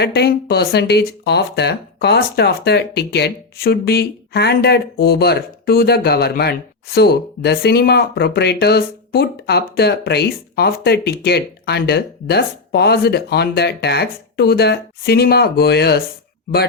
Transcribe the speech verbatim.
certain percentage of the cost of the ticket should be handed over to the government. So the cinema proprietors put up the price of the ticket and thus passed on the tax to the cinema goers. But